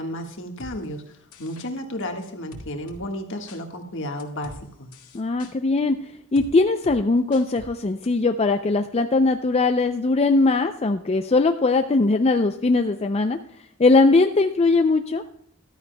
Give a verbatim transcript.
más sin cambios. Muchas naturales se mantienen bonitas solo con cuidados básicos. Ah, qué bien. ¿Y tienes algún consejo sencillo para que las plantas naturales duren más, aunque solo pueda atenderlas los fines de semana? ¿El ambiente influye mucho?